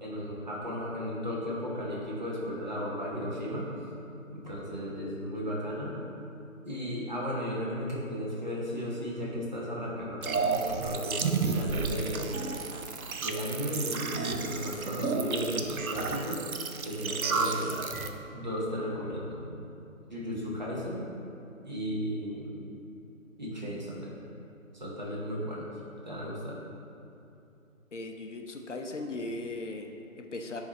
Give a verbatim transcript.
en, en un toque apocalíptico después de la bomba de Hiroshima. Entonces es muy bacana. Y, ah, bueno, yo creo que tienes que ver sí o sí, ya que estás arrancando. Dos te recomiendo: Jujutsu Kaisen y, y Chainsaw Man. Son también muy buenos, te van a gustar. Eh, Jujutsu Kaisen llegué a empezar